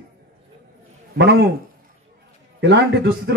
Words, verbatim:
మనము ఎలాంటి దుస్థితులు